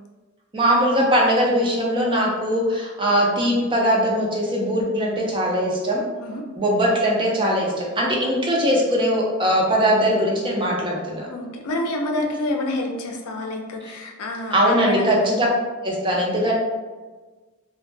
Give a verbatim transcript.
మామూలుగా పండుగల విషయంలో నాకు ఆహ్, తీపి పదార్థం వచ్చేసి బూర్పులంటే చాలా ఇష్టం. హుహు. బొబ్బట్లంటే చాలా ఇష్టం. అంటే ఇంట్లో చేసుకునే ఆహ్, పదార్థాల గురించి నేను మాట్లాడుతున్నా. ఓకే. మరి మీ అమ్మగారికి నువ్వేమైనా హెల్ప్ చేస్తావా? లైక్ ఆహ్, అవునండి. బెల్లము ఖచ్చితంగా చేస్తాను. ఎందుకంటే